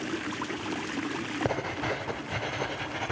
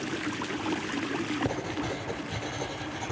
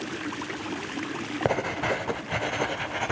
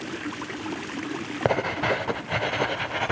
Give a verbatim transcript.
(no speech)